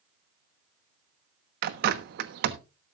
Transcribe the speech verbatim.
(no speech)